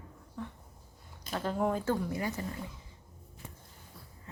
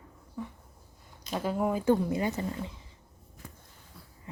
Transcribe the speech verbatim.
แล้วก็งอยตุ่มมีแล้วจังหน่อย